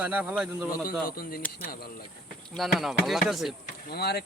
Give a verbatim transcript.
না ভালো নতুন জিনিস না ভালো লাগে না না না ভালো লাগছে মামা।